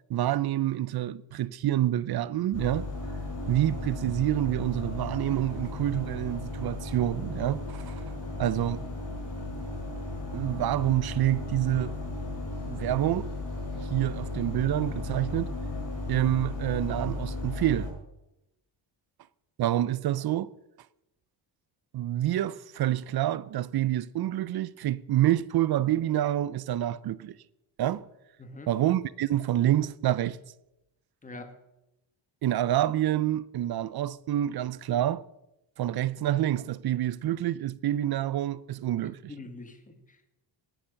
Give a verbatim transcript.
wahrnehmen, interpretieren, bewerten, ja? Wie präzisieren wir unsere Wahrnehmung in kulturellen Situationen, ja? Also, warum schlägt diese Werbung, hier auf den Bildern gezeichnet, im äh, Nahen Osten fehl? Warum ist das so? Wir, völlig klar, das Baby ist unglücklich, kriegt Milchpulver, Babynahrung, ist danach glücklich. Ja? Mhm. Warum? Wir lesen von links nach rechts. Ja. In Arabien, im Nahen Osten, ganz klar, von rechts nach links. Das Baby ist glücklich, ist Babynahrung, ist unglücklich.